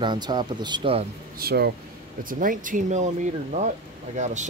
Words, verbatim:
on top of the stud. So it's a nineteen millimeter nut. I got a